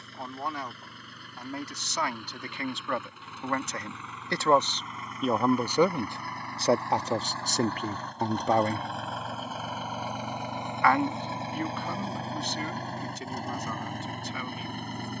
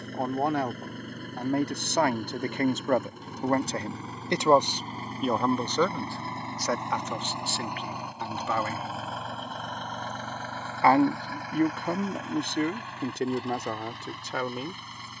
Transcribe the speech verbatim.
on one elbow and made a sign to the king's brother, who went to him. "It was your humble servant," said Athos simply and bowing. "And you come, monsieur," continued Mazarin, "to tell me